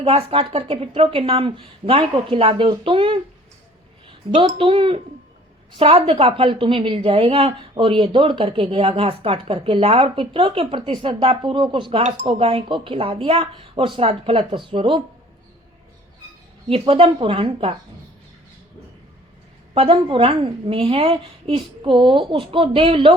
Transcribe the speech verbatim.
घास काट करके पितरों के नाम गाय को खिला दो तुम दो तुम श्राद्ध का फल तुम्हें मिल जाएगा। और ये दौड़ करके गया, घास काट करके लाया और पितरों के प्रति श्रद्धा पूर्वक उस घास को गाय को खिला दिया और श्राद्ध फल स्वरूप। ये पद्म पुराण का पद्म पुराण में है। इसको उसको देवलोक